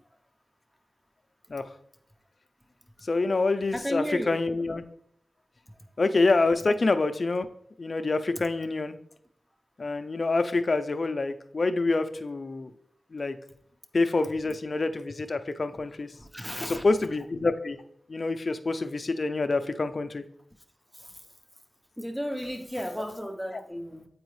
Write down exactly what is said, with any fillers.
Oh, so you know all I these can hear African you. Union. Okay, yeah, I was talking about you know you know the African Union and you know Africa as a whole. Like, why do we have to like pay for visas in order to visit African countries? It's supposed to be visa free. You know, if you're supposed to visit any other African country. They don't really care about all that thing.